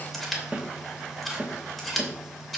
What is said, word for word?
(no speech)